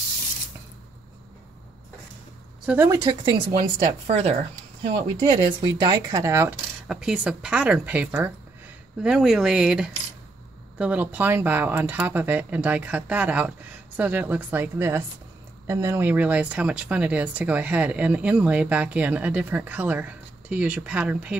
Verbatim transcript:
So then we took things one step further, and what we did is we die cut out a piece of pattern paper, then we laid the little pine bough on top of it and die cut that out so that it looks like this. And then we realized how much fun it is to go ahead and inlay back in a different color to use your pattern paper.